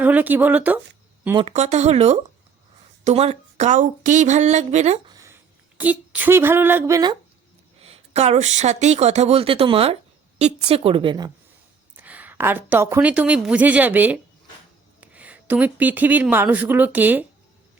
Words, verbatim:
হলো কি বলো তো, মোট কথা হলো তোমার কাউকেই ভালো লাগবে না, কিচ্ছুই ভালো লাগবে না, কারোর সাথেই কথা বলতে তোমার ইচ্ছে করবে না। আর তখনই তুমি বুঝে যাবে তুমি পৃথিবীর মানুষগুলোকে